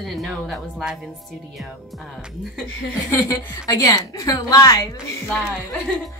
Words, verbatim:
Didn't know that was live in studio. Um. Again, live. Live.